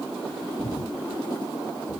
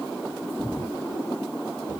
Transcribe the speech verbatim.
(no speech)